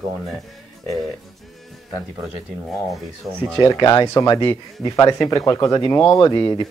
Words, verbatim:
con eh, tanti progetti nuovi, insomma. Si cerca insomma di, di fare sempre qualcosa di nuovo, di, di